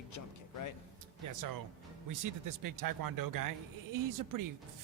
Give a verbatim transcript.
jump kick, right? Yeah, so we see that this big Taekwondo guy, he's a pretty